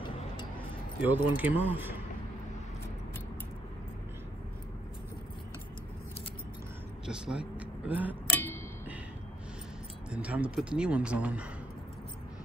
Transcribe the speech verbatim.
The other one came off. Just like that. Then time to put the new ones on.